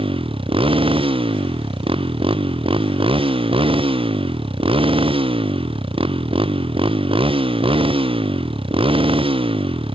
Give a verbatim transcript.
(no speech)